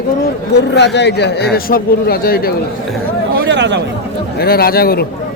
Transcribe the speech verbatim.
গরু গরু রাজা এটা, এটা সব গরু রাজা, এটা গরু এটা রাজা ভাই, এটা রাজা গরু।